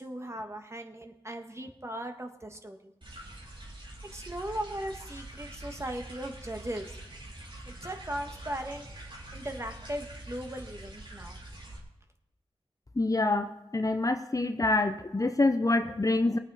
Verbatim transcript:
to have a hand in every part of the story. It's no longer a secret society of judges. It's a transparent, interactive global event now. Yeah, and I must say that this is what brings